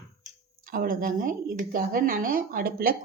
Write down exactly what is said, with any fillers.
அவ்வளோதாங்க. இதுக்காக நான் அடுப்பில்